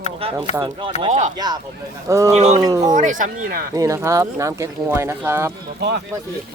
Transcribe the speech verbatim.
น้ำตาลรอดมาจากย่าผมเลยนะกิโลนึงพอได้ซ้ำนี่นะนี่นะครับน้ำเก๊กฮวยนะครับ